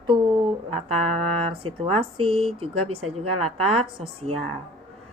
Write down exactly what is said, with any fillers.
latar situasi, juga bisa juga latar sosial.